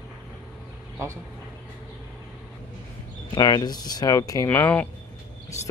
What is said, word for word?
Awesome. Alright, this is how it came out.